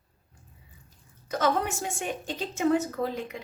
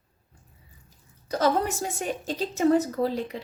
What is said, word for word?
तो अब हम इसमें से एक एक चम्मच घोल लेकर